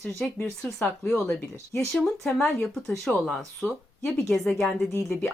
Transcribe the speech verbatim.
bir sır saklıyor olabilir. Yaşamın temel yapı taşı olan su, ya bir gezegende değil de bir